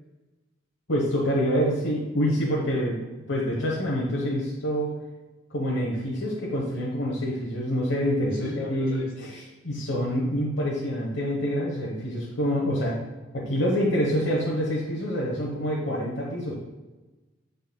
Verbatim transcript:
Pues tocaría ver si, uy, sí, porque pues de hecho hacinamientos he visto como en edificios que construyen como unos edificios, no sé, de interés Sí, social también los he y, visto. y son impresionantemente grandes, o sea, edificios como, o sea, aquí los de interés social son de seis pisos, allá son como de cuarenta pisos.